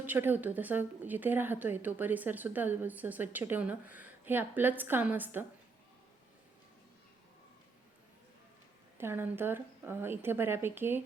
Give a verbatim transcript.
स्वच्छ ठेवतो तसं जिथे राहतोय तो परिसरसुद्धा आजूबाजूचं स्वच्छ ठेवणं हे आपलंच काम असतं. त्यानंतर इथे बऱ्यापैकी